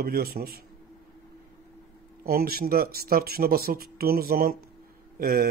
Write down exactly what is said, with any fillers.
biliyorsunuz. Onun dışında start tuşuna basılı tuttuğunuz zaman e,